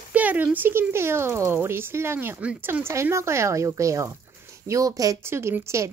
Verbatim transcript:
특별 음식인데요. 우리 신랑이 엄청 잘 먹어요. 요거요. 요 배추김치에